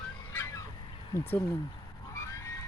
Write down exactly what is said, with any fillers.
อีกเส้นหนึ่ง